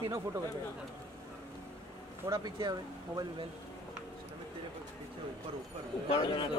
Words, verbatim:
तीनों फोटो कर थोड़ा पीछे है मोबाइल मोबाइल तेरे पीछे ऊपर ऊपर